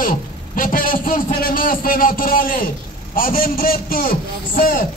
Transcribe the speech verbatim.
de pe resursele noastre naturale. Avem dreptul să